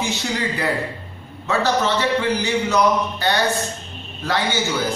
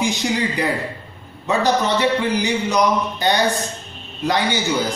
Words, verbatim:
officially dead, but the project will live long as Lineage O S.